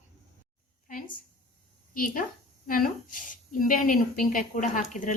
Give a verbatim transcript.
friends, ಈಗ ನಾನು ಲಿಂಬೆಹಣ್ಣಿನ ಉಪ್ಪಿನಕಾಯಿ ಕೂಡ ಹಾಕಿದ್ರಲ್ಲ